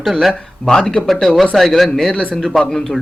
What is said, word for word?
மட்டும் இல்ல பாதிக்கப்பட்ட விவசாயிகளை நேர்ல சென்று பார்க்கணும்னு